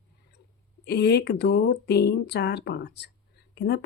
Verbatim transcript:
एक दो तीन चार पाँच కింద